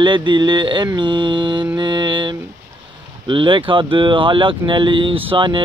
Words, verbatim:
Dili eminim lekad halaknel insane